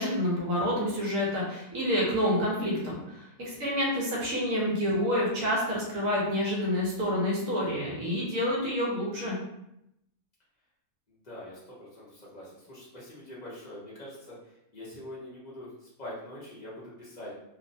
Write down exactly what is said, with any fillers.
неожиданным поворотам сюжета или к новым конфликтам. Эксперименты с общением героев часто раскрывают неожиданные стороны истории и делают ее глубже. Да, я сто процентов согласен. Слушай, спасибо тебе большое. Мне кажется, я сегодня не буду спать ночью, я буду писать